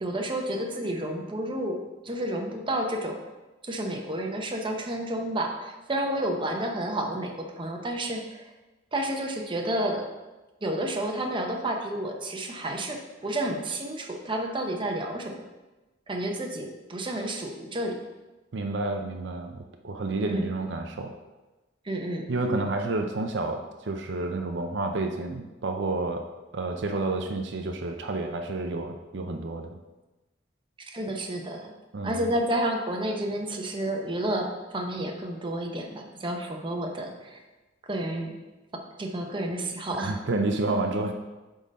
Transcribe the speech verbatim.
有的时候觉得自己融不入，就是融不到这种就是美国人的社交圈中吧。虽然我有玩的很好的美国朋友，但是但是就是觉得有的时候他们聊的话题我其实还是不是很清楚他们到底在聊什么，感觉自己不是很属于这里。明白了明白了，我很理解你这种感受。嗯嗯，因为可能还是从小就是那种文化背景，包括呃接受到的讯息，就是差别还是有有很多的。是的，是的，而且嗯，再加上国内这边其实娱乐方面也更多一点吧，比较符合我的个人呃这个个人的喜好。对你喜欢玩桌游。